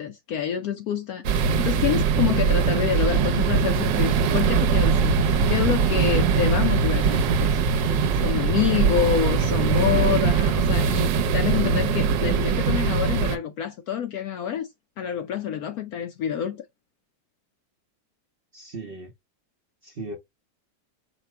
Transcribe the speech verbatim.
que a ellos les gusta. Entonces tienes como que tratar de dialogar, por ejemplo, en el caso de ¿por qué lo quieres hacer? ¿Qué es lo que te va a motivar? Son amigos, son bodas, o sea, darles a entender que la decisión que tomen ahora es a largo plazo. Todo lo que hagan ahora es a largo plazo, les va a afectar en su vida adulta. Sí, sí.